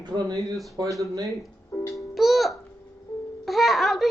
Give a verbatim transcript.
Ultra neydi? Spider ne? Bu he aldı